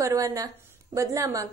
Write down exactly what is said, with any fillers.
કરવાના બદલામાં